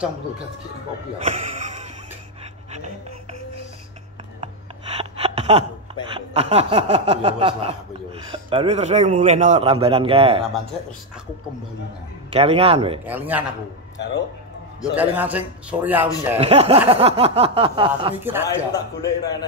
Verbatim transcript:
Trong tôi kata sikit kopi apa? Tapi terus saya mulihno rambanan kae. Ramban saya terus aku kembali. Kelingan we. Kelingan aku. Karo yo kelingan sing Suryawi kae. Langsung iki tak golek